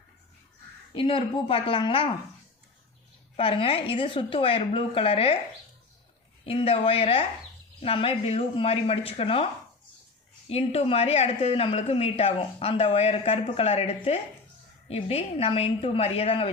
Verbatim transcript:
இன்னொரு பூ பார்க்கலாங்களா? பாருங்கள், இது சுத்து ஒயர் ப்ளூ கலரு. இந்த ஒயரை நம்ம இப்படி லூப் மாதிரி மடிச்சுக்கணும். இன்ட்டு மாதிரி அடுத்தது நம்மளுக்கு மீட் ஆகும். அந்த ஒயர் கருப்பு கலர் எடுத்து இப்படி நம்ம இன்ட்டு மாதிரியே தாங்க